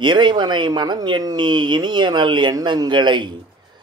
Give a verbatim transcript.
இறைவனை மனம் எண்ணி இனிய நல் எண்ணங்களை